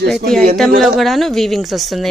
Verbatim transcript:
ప్రతి ఐటమ్ లో కూడా వీవింగ్స్ వస్తుంది.